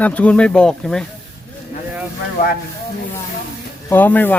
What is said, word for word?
นามสกุลไม่บอกใช่ไหมไม่วันอ๋อไม่วัน